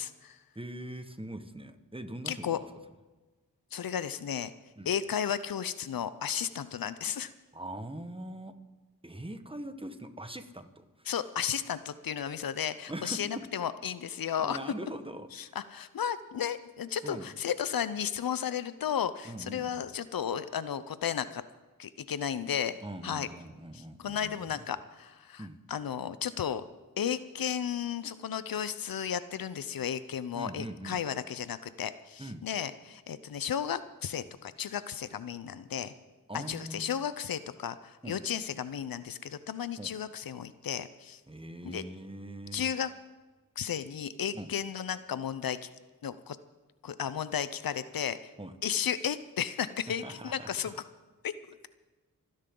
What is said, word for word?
えー、すごいですね。え、どんな結構、仕事ですか、それ。それがですね、うん。英会話教室のアシスタントなんです。ああ、英会話教室のアシスタント。そう、アシスタントっていうのがミソで、教えなくてもいいんですよ。なるほど。あ、まあね、ちょっとはい。生徒さんに質問されると、うんそれはちょっと、あの、答えなきゃいけないんで、うんうんうんはい。この間もなんか、うんうんうん。あの、ちょっと、英検、そこの教室やってるんですよ、英検うんうんも、英会話だけじゃなくて。うん。うん。で、えっとね、小学生とか中学生がメインなんで、ああ、中学生、小学生とかあ、幼稚園生がメインなんですけど、たまに中学生もいて、えで、中学え生に英うん検のなんか問題きのこ、こあ、問題聞かれて、はい。一瞬、えって、なんか英検なんかすごい